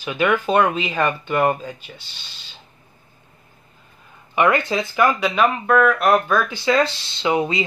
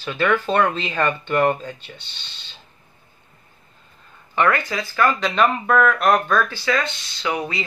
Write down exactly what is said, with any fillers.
So therefore, we have twelve edges. Alright, so let's count the number of vertices. So we